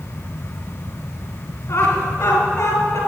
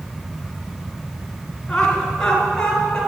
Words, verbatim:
(no speech)